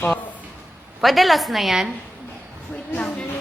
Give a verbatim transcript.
Padalas na yan? Wait lang.